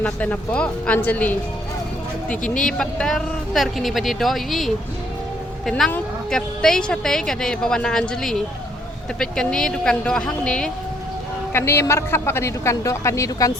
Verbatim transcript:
Natin na po, Anjali. Tikini pater ter kini badi doi. Tenang kaptei syate kade bawana Anjali. Tepet kani dukan do hang ni. Kani markhap kani dukan do kani dukan